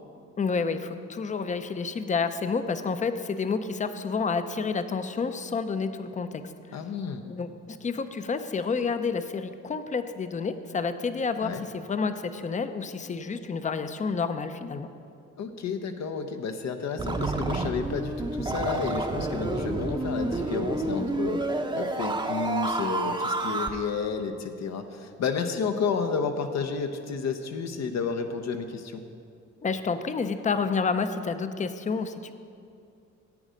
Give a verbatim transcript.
Ouais, ouais, il faut toujours vérifier les chiffres derrière ces mots parce qu'en fait, c'est des mots qui servent souvent à attirer l'attention sans donner tout le contexte. Ah bon? Donc, ce qu'il faut que tu fasses, c'est regarder la série complète des données. Ça va t'aider à voir si Ouais. c'est vraiment exceptionnel ou si c'est juste une variation normale finalement. OK, d'accord, OK. Bah, c'est intéressant parce que moi, je savais pas du tout tout ça là et je pense que maintenant, je vais vraiment faire la différence là entre, heu heu, fake news, heu, tout ce qui est réel et cetera. Bah, merci encore, hein, d'avoir partagé, heu, toutes tes astuces et d'avoir répondu à mes questions. Bah, je t'en prie, n'hésite pas à revenir vers moi si tu as d'autres questions ou si tu